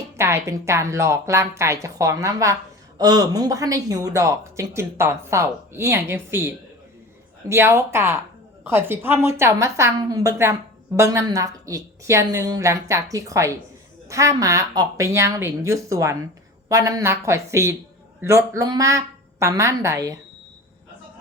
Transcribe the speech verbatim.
กลายเป็นการหลอกร่างกายเจ้าของนะว่าเออมึงบ่ทันได้หิวดอกจังกินตอนเช้าอีหยังจังซี่เดี๋ยวกะข่อยสิพาหมู่เจ้ามาสั่งเบิ่งน้ำเบิ่งน้ำหนักอีกเที่ยนึงหลังจากที่ข่อยพาหมาออกไปย่างเล่นอยู่สวนว่าน้ำหนักข่อยสิลดลงมาประมาณใด